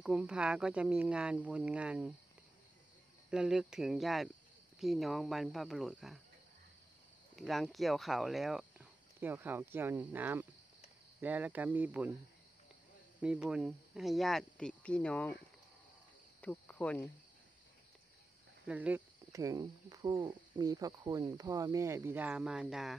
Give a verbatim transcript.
กุมภาก็จะมีงานบุญงานระลึกถึงญาติพี่น้องบรรพบุรุษค่ะหลังเกี่ยวข้าวแล้วเกี่ยวข้าวเกี่ยวน้ำแล้วแล้วก็มีบุญมีบุญให้ญาติพี่น้องทุกคนระลึกถึงผู้มีพระคุณพ่อแม่บิดามารดา